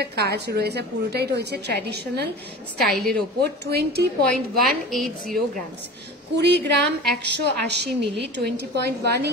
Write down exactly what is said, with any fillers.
কাজ রয়েছে, পুরোটাই রয়েছে ট্র্যাডিশনাল স্টাইলের ওপর। Twenty point one eight zero grams, কুড়ি গ্রাম একশো আশি মিলি, টোয়েন্টি পয়েন্ট ওয়ান